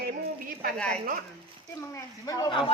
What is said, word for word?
หมูบีปั่นกันเนาะที่มึงไง